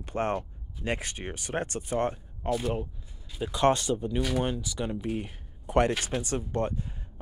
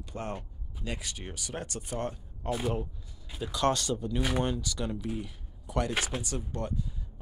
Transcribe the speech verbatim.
plow next year. So that's a thought, although the cost of a new one is going to be quite expensive, but